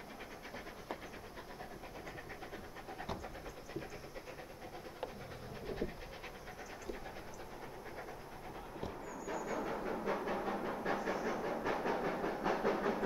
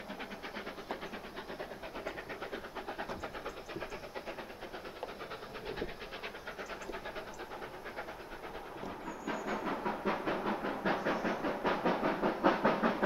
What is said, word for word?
(no speech)